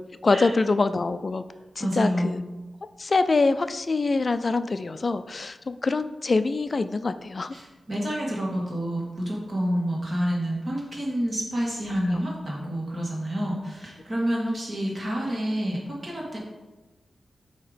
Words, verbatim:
과자들도 막 나오고 막 진짜 그 맞아요. 컨셉에 확실한 사람들이어서 좀 그런 재미가 있는 것 같아요. 매장에 들어가도 무조건 뭐 가을에는 펌킨 스파이시 향이 맞아요. 확 나고 그러잖아요. 그러면 혹시 가을에 펌킨 라떼